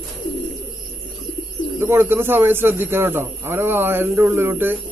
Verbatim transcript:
ഇത് കൊടുക്കുന്ന സമയം ശ്രദ്ധിക്കണം കേട്ടോ. അവരെ വായലിന്റെ ഉള്ളിലോട്ട്